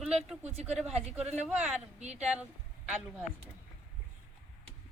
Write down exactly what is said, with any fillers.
গুলো একটু কুচি করে ভাজি করে নেব আর বিট আর আলু ভাজবো।